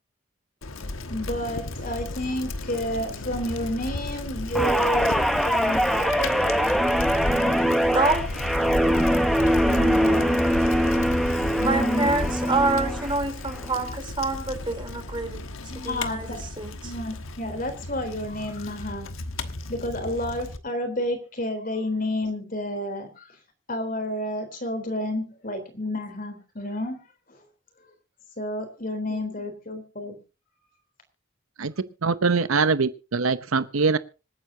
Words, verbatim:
But I think uh, from your name, you um, My parents are originally from Pakistan, but they immigrated to the ah, United that, States. uh, yeah, that's why your name Maha. Because a lot of Arabic, uh, they named uh, our uh, children like Maha, you know. So your name very beautiful. I think not only Arabic, like from Iran,